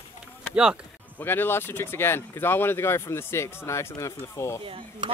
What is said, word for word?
Yuck. We're going to do the last two tricks again, because I wanted to go from the six and I accidentally went from the four. Yeah.